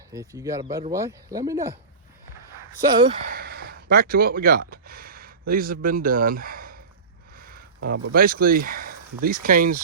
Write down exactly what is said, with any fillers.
If you got a better way, let me know. So, back to what we got. These have been done. Uh, but basically, these canes